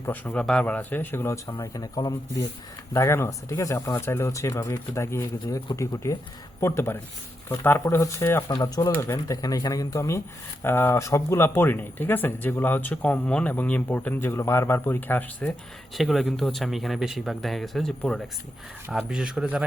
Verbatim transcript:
প্রশ্নগুলো বারবার আছে সেগুলো হচ্ছে আমরা এখানে কলম দিয়ে দাগানো আছে, ঠিক আছে। আপনারা চাইলে হচ্ছে এভাবে একটু দাগিয়ে দিয়ে খুঁটিয়ে খুঁটিয়ে পড়তে পারেন। তো তারপরে হচ্ছে আপনারা চলে যাবেন, দেখেন এখানে কিন্তু আমি সবগুলা পড়ি নাই, ঠিক আছে। যেগুলো হচ্ছে কমন এবং ইম্পর্টেন্ট, যেগুলো বারবার পরীক্ষা আসছে সেগুলো কিন্তু হচ্ছে আমি এখানে বেশিরভাগ দেখা গেছে যে পড়ে রাখছি। আর বিশেষ করে যারা